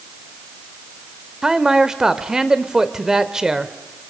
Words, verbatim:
Tie my or stop hand and foot to that chair.